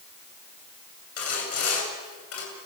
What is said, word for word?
(no speech)